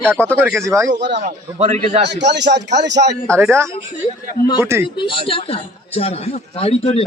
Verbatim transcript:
কত করে কেজি ভাই? রূপবারের কেজি আশি। আর এটা গুটি